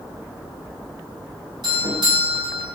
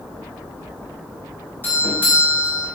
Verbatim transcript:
(no speech)